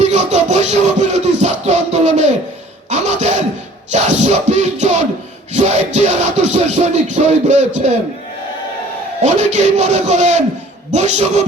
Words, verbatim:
বিগত বৈষম্য বিরোধী ছাত্র আন্দোলনে আমাদের চারশো বিশ জন শহীদ জিয়ার আদর্শের সৈনিক শহীদ হয়েছেন। অনেকেই মনে করেন বৈষম্য